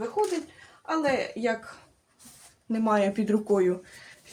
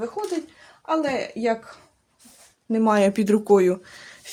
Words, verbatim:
виходить, але як немає під рукою